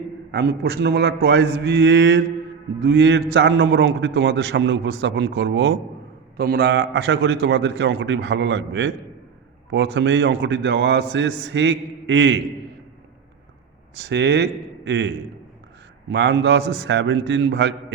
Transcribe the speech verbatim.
আমি প্রশ্নমালা toys B এর দুইয়ের চার নম্বর অঙ্কটি তোমাদের সামনে উপস্থাপন করব। তোমরা আশা করি তোমাদেরকে অঙ্কটি ভালো লাগবে। প্রথমেই অঙ্কটি দেওয়া আছে সেক এ সেক এ মান দেওয়া আছে সেভেন্টিন ভাগ